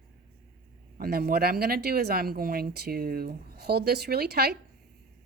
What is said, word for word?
And then what I'm going to do is I'm going to hold this really tight.